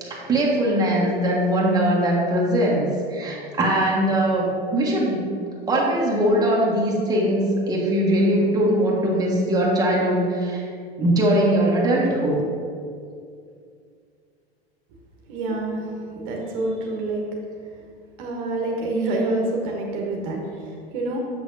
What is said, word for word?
playfulness, that wonder, that presence. And uh, we should always hold on these things if you really don't want to miss your childhood during your adulthood. Yeah, that's so true. Like, uh, like I, I also connected with that. You know,